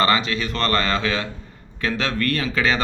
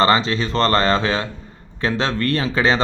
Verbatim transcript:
ਅਠਾਰਾਂ 'ਚ ਇਹ ਸਵਾਲ ਆਇਆ ਹੋਇਆ, ਕਹਿੰਦਾ ਵੀਹ ਅੰਕੜਿਆਂ ਦਾ